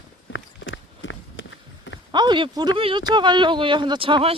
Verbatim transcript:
아우 얘 부름이 쫓아가려고. 야 나 장화